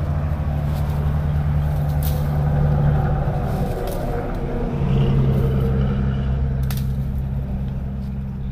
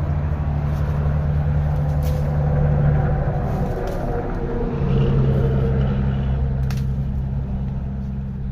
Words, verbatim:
(no speech)